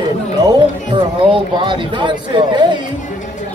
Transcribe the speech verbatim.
Nope. Her whole body. Not today.